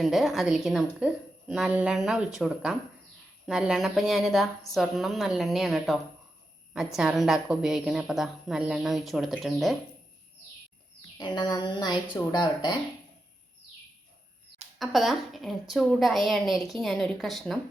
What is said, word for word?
ഉണ്ട്. അതിലേക്ക് നമുക്ക് നല്ലെണ്ണ ഒഴിച്ചു കൊടുക്കാം. നല്ലെണ്ണ ഇപ്പം ഞാനിതാ സ്വർണം നല്ലെണ്ണയാണ് കേട്ടോ അച്ചാറുണ്ടാക്കാൻ ഉപയോഗിക്കണേ. അപ്പോൾ അതാ നല്ലെണ്ണ ഒഴിച്ചു കൊടുത്തിട്ടുണ്ട്. എണ്ണ നന്നായി ചൂടാവട്ടെ. അപ്പോൾ അതാ ചൂടായ എണ്ണയിലേക്ക് ഞാനൊരു കഷ്ണം